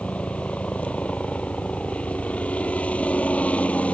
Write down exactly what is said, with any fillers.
(no speech)